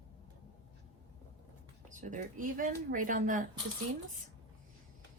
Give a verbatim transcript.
So they're even right on the, the seams.